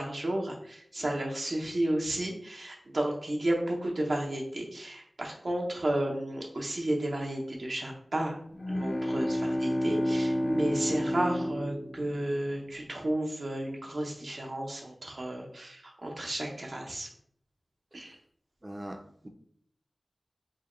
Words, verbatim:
par jour, ça leur suffit aussi. Donc il y a beaucoup de variétés. Par contre, hem, aussi il y a des variétés de chats, pas nombreuses variétés, mais c'est rare, heu, que tu trouves, heu, une grosse différence entre, heu, entre chaque race. Ben,